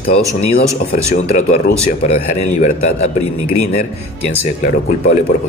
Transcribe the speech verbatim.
Estados Unidos ofreció un trato a Rusia para dejar en libertad a Brittney Griner, quien se declaró culpable por